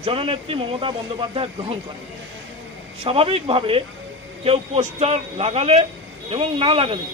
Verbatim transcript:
জননেত্রী মমতা বন্দ্যোপাধ্যায় গ্রহণ করেন। স্বাভাবিকভাবে কেউ পোস্টার লাগালে এবং না লাগালে